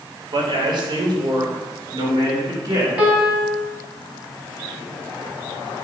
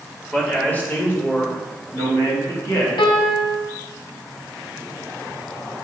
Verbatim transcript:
But as things were, no man could get